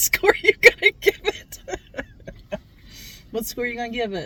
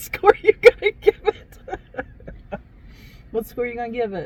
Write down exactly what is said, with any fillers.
score are you gonna give it? What score are you gonna give it?